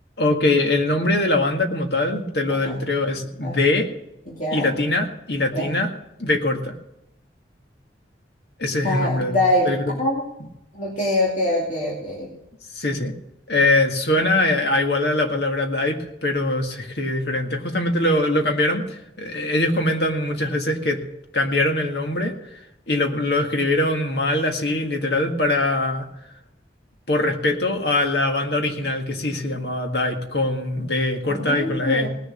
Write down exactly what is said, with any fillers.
Ok, el nombre de la banda como tal, te lo Ajá, deletreo, es D y ya. latina y latina B corta. Ese es el nombre Da, del da- grupo. ah, ok, ok, ok, ok. Sí, sí. Eh, suena eh, a igual a la palabra dive, pero se escribe diferente. Justamente lo, lo cambiaron. Eh, ellos comentan muchas veces que cambiaron el nombre y lo, lo escribieron mal, así, literal, para, por respeto a la banda original, que sí se llamaba Dive, con B corta y con la Ah, E.